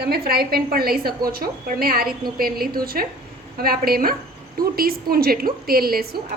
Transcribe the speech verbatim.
તમે fry pen પણ લઈ શકો છો, પણ મેં આ રીતનું પેન લીધું છે. હવે આપણે એમાં ટુ ટીસ્પૂન જેટલું તેલ લેશું.